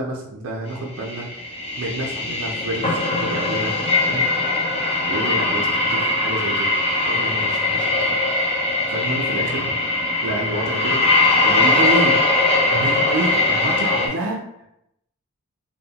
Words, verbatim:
بس ده ناخد بالنا من الناس عندنا في بلد الصحة جنبنا يقول لي لا لازم تضيف حاجة زي دي أقول له مش مش فالمهم في الآخر لا الوضع كده طب يقول لي أنا هطلع لا